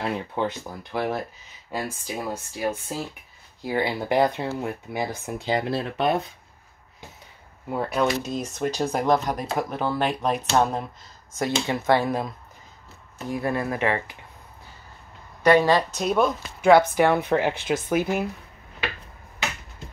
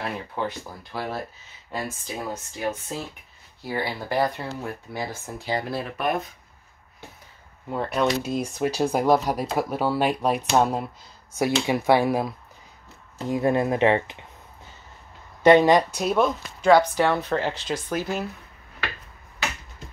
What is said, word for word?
on your porcelain toilet and stainless steel sink here in the bathroom with the medicine cabinet above. More L E D switches. I love how they put little night lights on them so you can find them even in the dark. Dinette table drops down for extra sleeping.